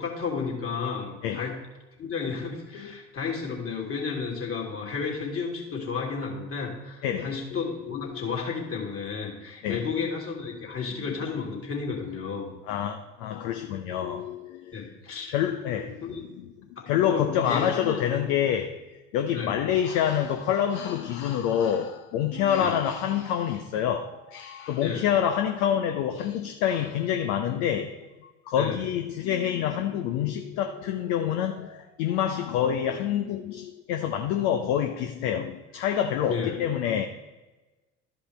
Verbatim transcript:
같아 보니까 네. 다 굉장히 다행스럽네요. 왜냐면 제가 뭐 해외 현지 음식도 좋아하긴 하는데 네네. 한식도 워낙 좋아하기 때문에 네. 외국에 가서도 이렇게 한식을 자주 먹는 편이거든요. 아, 아, 그러시군요. 네. 별, 네. 별로 뭐 걱정 안 하셔도 개인적으로 되는 게 여기 네. 말레이시아는 그 쿠알라룸푸르 기준으로 네. 몽케아라는 한인타운이 있어요. 그 네. 몽키아라 한인타운에도 한국 식당이 굉장히 많은데 네. 거기 부재해 있는 한국 음식 같은 경우는 입맛이 거의 한국에서 만든 거 거의 비슷해요. 차이가 별로 없기 네. 때문에